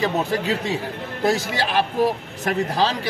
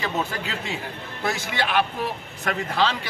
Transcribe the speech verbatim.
के वोट से गिरती है। तो इसलिए आपको संविधान के